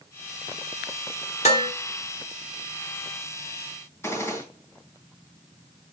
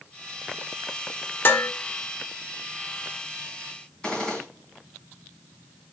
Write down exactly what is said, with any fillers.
(no speech)